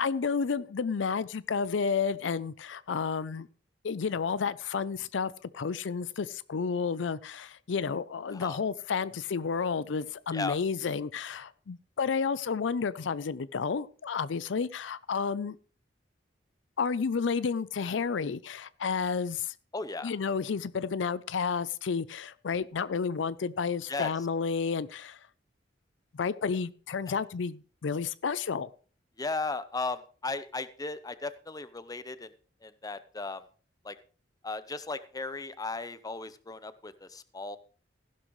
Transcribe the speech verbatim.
I know the the magic of it and, um, you know, all that fun stuff, the potions, the school, the you know, uh, the whole fantasy world was Yeah. amazing. But I also wonder, 'cause I was an adult, obviously, um, are you relating to Harry as, Oh, yeah. you know, he's a bit of an outcast, he right, not really wanted by his Yes. family and right, but he turns out to be really special. Yeah, um, I I did I definitely related in in that, um, like, uh, just like Harry, I've always grown up with a small